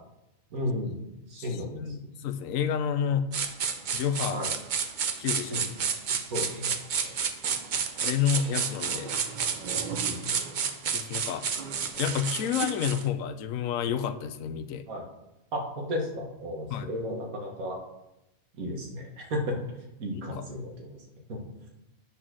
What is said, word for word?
うん。進化です。そうですね。映画のあの、ジョハー、はい。キューブション、そうですね。あれのやつなんで、うん。なんか、やっぱ旧アニメの方が自分は良かったですね、見て。はい。あ、本当ですか？おー、それははなかなかいいですね。いいい。なんか、感想だと思いますね。